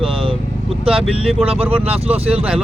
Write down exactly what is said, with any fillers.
कुत्ता बिल्ली कोणाबरोबर नाचलो असेल राहिलो